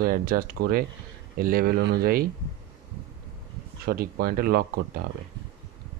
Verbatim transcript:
Adjust করে এই level অনুযায়ী সঠিক পয়েন্টে লক করতে হবে।